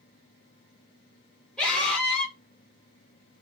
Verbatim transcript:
(no speech)